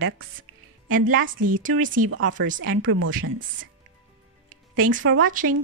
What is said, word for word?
products, and lastly, to receive offers and promotions. Thanks for watching!